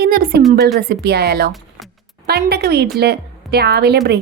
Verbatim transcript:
ഇന്നൊരു simple recipe ആയാലോ. പണ്ടൊക്കെ വീട്ടിൽ രാവിലെ ബ്രേക്ക്